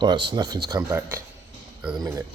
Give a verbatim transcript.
But nothing's come back at the minute.